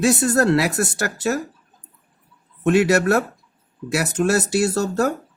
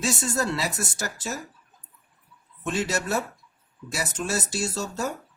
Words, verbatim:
This is the next structure, fully developed gastrula stage of the